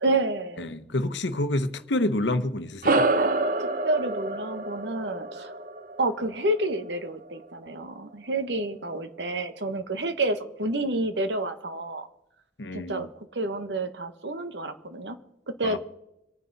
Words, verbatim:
네. 예. 그 혹시 거기에서 특별히 놀란 부분 있으세요? 특별히 놀라운 거는 어 그 헬기 내려올 때 있잖아요. 헬기가 올 때 저는 그 헬기에서 군인이 내려와서 진짜 음. 국회의원들 다 쏘는 줄 알았거든요. 그때 아.